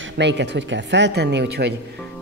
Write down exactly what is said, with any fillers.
melyiket hogy kell feltenni, úgyhogy